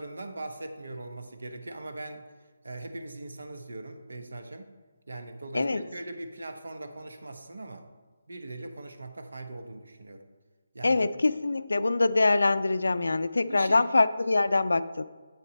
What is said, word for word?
bahsetmiyor olması gerekiyor ama ben e, hepimiz insanız diyorum Beyza'cığım. Yani dolayısıyla evet. Böyle bir platformda konuşmazsın ama birileriyle konuşmakta fayda olduğunu düşünüyorum. Yani Evet, kesinlikle bunu da değerlendireceğim yani. Tekrardan şey farklı bir yerden baktın.